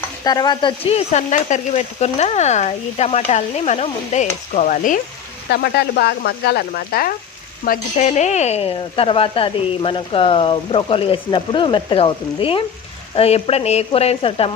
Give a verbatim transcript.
తర్వాత వచ్చి సన్నగా తరిగి పెట్టుకున్న ఈ టమాటాలని మనం ముందే వేసుకోవాలి. టమాటాలు బాగా మగ్గాలన్నమాట. మగ్గితేనే తర్వాత అది మనకు బ్రోకోలీ వేసినప్పుడు మెత్తగా అవుతుంది. ఎప్పుడైనా ఏ కూర అయినా సరే